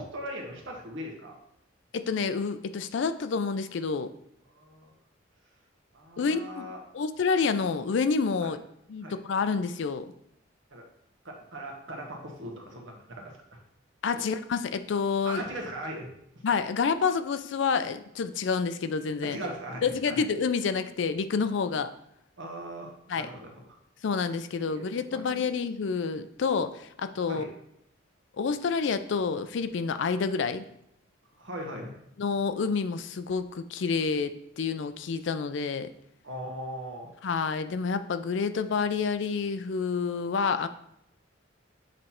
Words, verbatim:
オーストラリアの下ですか、上ですか？えっとね、う、えっと、下だったと思うんですけど、上にも、あオーストラリアの上にあー、もいいはい、はい。ところあるんですよ。なんか、ガガラ、ガラパゴスとか、そんな、なかったですか？あ、違います。えっと、あ、違いますか？あ、いえ、はい。ガラパゴスはえちょっと違うんですけど、全あ、違うん然。ですか？はい。どっちかっていうと、海じゃなくて陸の方が。ああ、はい。なるほど、なるほど。そうなんですけど、グレートバリアリーフと、あと、はい。オーストラリアとフィリピンの間ぐらいはい、はい。の海もすごく綺麗っていうのを聞いたので、ああ、はい。でもやっぱグレートバリアリーフは、あ